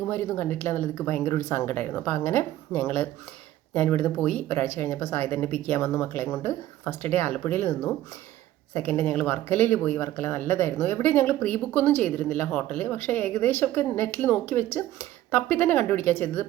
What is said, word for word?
കുമാരിയൊന്നും കണ്ടിട്ടില്ല എന്നുള്ളതൊക്കെ ഭയങ്കര ഒരു സങ്കടമായിരുന്നു. അപ്പോൾ അങ്ങനെ ഞങ്ങൾ ഞാനിവിടുന്ന് പോയി. ഒരാഴ്ച കഴിഞ്ഞപ്പോൾ സായി തന്നെ പിക്ക് ചെയ്യാൻ വന്നു മക്കളെയും കൊണ്ട്. ഫസ്റ്റ് ഡേ ആലപ്പുഴയിൽ നിന്നു, സെക്കൻഡ് ഡേ ഞങ്ങൾ വർക്കലയിൽ പോയി. വർക്കല നല്ലതായിരുന്നു. എവിടെയും ഞങ്ങൾ പ്രീ ബുക്കൊന്നും ചെയ്തിരുന്നില്ല ഹോട്ടൽ, പക്ഷേ ഏകദേശമൊക്കെ നെറ്റിൽ നോക്കി വെച്ച് തപ്പി തന്നെ കണ്ടുപിടിക്കുക ചെയ്തത്.